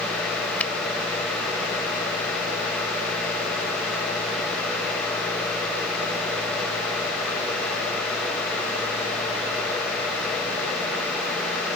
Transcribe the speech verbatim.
(no speech)